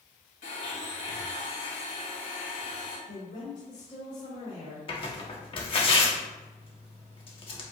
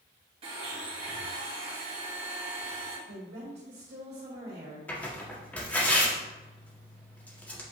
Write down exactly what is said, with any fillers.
They went to the still summer air.